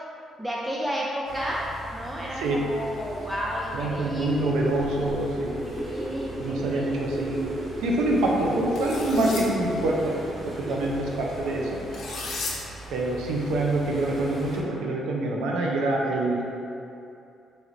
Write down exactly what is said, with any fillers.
de aquella época, ¿no? Era sí. como, wow, increíble. Muy novedoso, sí. No sabía que así. Sí, fue un impacto, fue un marketing muy fuerte, porque también es parte de eso. Pero sí fue algo que yo recuerdo mucho porque lo vi con mi hermana y era el